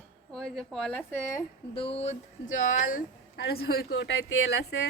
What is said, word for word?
ওই যে ফল আছে, দুধ, জল, আর ওই কৌটায় তেল আছে।